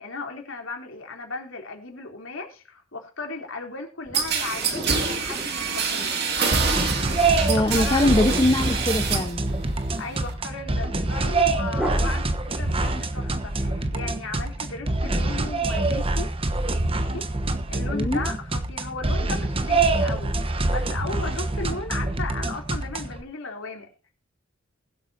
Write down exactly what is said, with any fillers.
يعني انا هقولك انا بعمل ايه. انا بنزل اجيب القماش واختار الالوان كلها اللي عاجباني لحد ما انا فعلا بديت ان اعمل كده فعلا. ايوه اختار يعني عملت درس اللون ده خطير. هو اللون ده مش قوي بس اول ما دوست اللون عارفه انا اصلا دايما بميل للغوامق